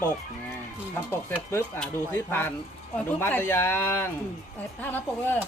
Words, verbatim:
ปกไงทำปกเสร็จปุ๊บอ่ะดูซิผ่านอนุมัติหรือยังถ้ามาปกเลย